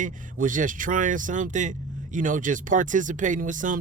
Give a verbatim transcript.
was just trying something, you know, just participating with something.